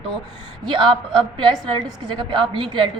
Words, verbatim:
तो ये आप अब प्राइस रिलेटिव्स की जगह पे आप लिंक रिलेटिव्स